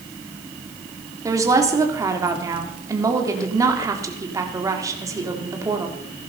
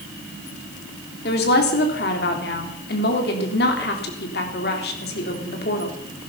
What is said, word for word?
There was less of a crowd about now, and Mulligan did not have to keep back a rush as he opened the portal.